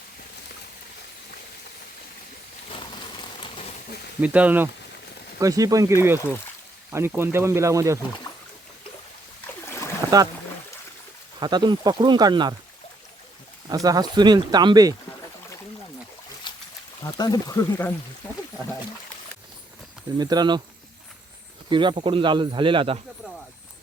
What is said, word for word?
मित्रांनो, कशी पण किरवी असो आणि कोणत्या पण बिलामध्ये असो, हातात हातातून पकडून काढणार असा हा सुनील तांबे हाताने पकडून काढणार. मित्रांनो, किरव्या पकडून झालं झालेला आता